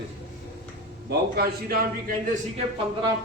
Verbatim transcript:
ਬਾਊ ਕਾਂਸ਼ੀ ਰਾਮ ਜੀ ਕਹਿੰਦੇ ਸੀ ਕਿ ਪੰਦਰਾਂ